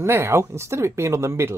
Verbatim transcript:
Now, instead of it being on the middle